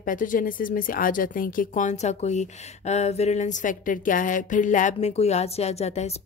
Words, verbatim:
pathogenesis में से आ जाते हैं कि कौन सा कोई विरुलेंस फैक्टर क्या है, फिर लैब में कोई आज से आ जाता है